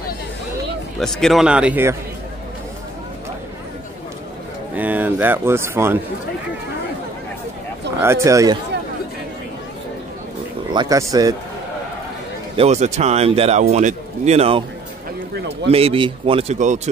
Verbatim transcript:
Let's get on out of here. And that was fun. I tell you, like I said, there was a time that I wanted, you know, maybe wanted to go to